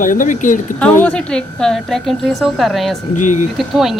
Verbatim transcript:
ਜਾਂਦਾ ਵੀ ਕਿੱਥੋਂ ਉਹ ਅਸੀਂ ਟਰੈਕ ਟਰੈਕ ਐਂਡ ਟ੍ਰੇਸ ਉਹ ਕਰ ਰਹੇ ਹਾਂ ਅਸੀਂ ਜੀ ਕਿੱਥੋਂ ਆਈਆਂ